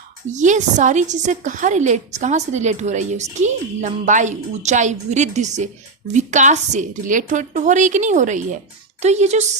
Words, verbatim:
ये सारी चीज़ें कहाँ रिलेट कहाँ से रिलेट हो रही है? उसकी लंबाई, ऊंचाई, वृद्धि से, विकास से रिलेट हो, हो रही कि नहीं हो रही है? तो ये जो